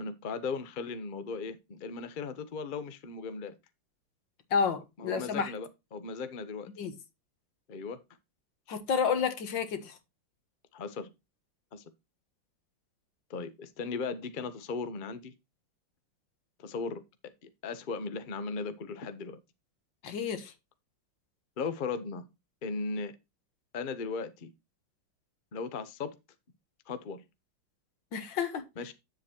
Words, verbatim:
من القاعدة ونخلي الموضوع ايه، المناخير هتطول لو مش في المجاملات. اه ما هو لو بمزاجنا سمحت بقى، هو بمزاجنا دلوقتي. بليز. ايوه هضطر اقول لك كفايه كده. حصل حصل. طيب استني بقى اديك انا تصور من عندي، تصور اسوأ من اللي احنا عملنا ده كله لحد دلوقتي. خير. لو فرضنا ان انا دلوقتي لو اتعصبت هطول، ماشي،